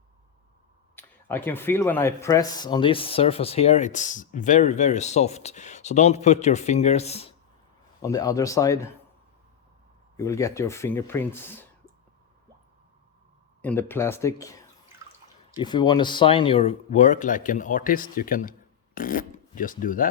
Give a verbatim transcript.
I can feel when I press on this surface here, it's very, very soft. So don't put your fingers on the other side. You will get your fingerprints in the plastic. If you want to sign your work like an artist, you can just do that.